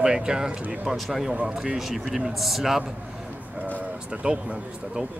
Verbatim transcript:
Convaincant, les punchlines ont rentré, j'ai vu des multisyllabes. Euh, c'était dope, man. C'était dope.